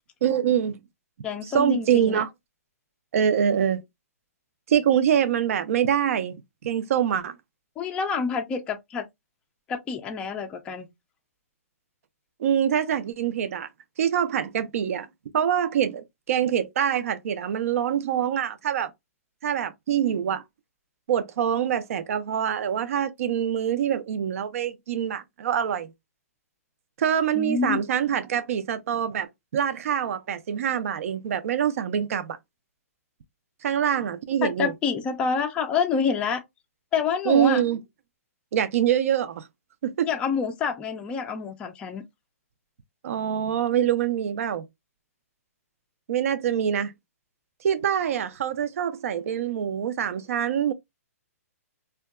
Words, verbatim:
อืม ๆ สแกงส้้มจริง ๆ เนๆ าะ เออ ๆ ๆ ที่กรุงเทพมันแบบไม่ได้ แกงส้มอะ อุ๊ย ระหว่างผัดเผ็ดกับผัดกะปิอันไหนอร่อยกว่ากัน? อืม ถ้าจากกินเผ็ดอะ พี่ชอบผัดกะปิอะ เพราะว่าเผ็ด แกงเผ็ดใต้ผัดเผ็ดอะมันร้อนท้องอะ ถ้าแบบ ถ้าแบบพี่หิวอะ ปวดท้องแบบแสบกระเพาะอะ แต่ว่าถ้ากินมื้อที่แบบอิ่มแล้วไปกินอะ ก็อร่อย เธอมันอืมี สาม ม ชั้นผัดกะปิสะตอแบบราดข้าวอะ แปดสิบห้า บาทเอง แบบไม่ต้องสั่งเป็นกับอะ ข้างล่างอะพี่ผเหั็นดกอยู่ ะปิสะตอราดข้าว เออ หนูเห็นแล้ว แต่ว่าหอนืม อะ อยากกินเยอะ ๆ เหรอ? อยากเอาหมูสับไง หนูไม่อยากเอาหมูสามชั้น อ๋อ ไม่รู้มันมีเปล่า? ไม่น่าจะมีนะ ที่ใต้อะเขาจะชอบใส่เป็นหมูสามชั้น หมู